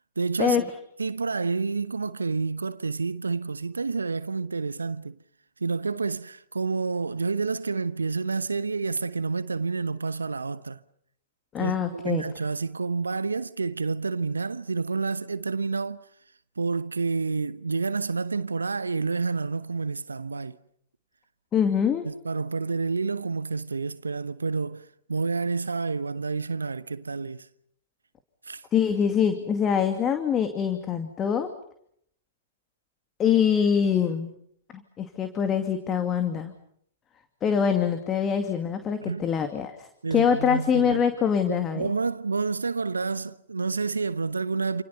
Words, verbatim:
De hecho, sí, Pero sí, por ahí como que vi cortecitos y cositas y se veía como interesante. Sino que pues como yo soy de los que me empiezo una serie y hasta que no me termine no paso a la otra. Entonces ah, como me ok. enganchó así con varias que quiero terminar, sino con las he terminado porque llegan a hacer una temporada y ahí lo dejan a uno como en stand-by. Es Ujú. para no perder el hilo como que estoy esperando, pero me voy a dar esa de WandaVision a ver qué tal es. Sí, sí, sí. O sea, esa me encantó. Y ay, es que pobrecita Wanda. Pero bueno, no te voy a decir nada para que te la veas. ¿Qué Eso, otra sí me tranquila. recomiendas a ¿Vos, ver? vos te acordás? No sé si de pronto alguna vez